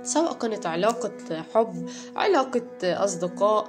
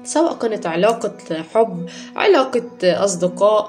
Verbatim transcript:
سواء كانت علاقة حب، علاقة أصدقاء،